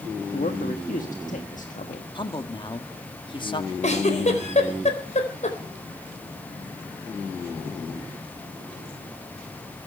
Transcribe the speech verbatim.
The worker refused to take this trouble. Humbled now, he suffered.